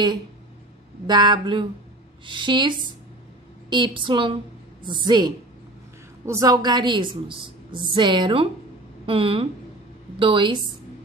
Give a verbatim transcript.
W, X, Y, Z. Os algarismos zero, um, dois,